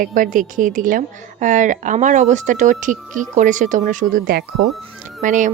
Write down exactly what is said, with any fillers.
একবার দেখিয়ে দিলাম। আর আমার অবস্থাটাও ঠিক কী করেছে তোমরা শুধু দেখো, মানে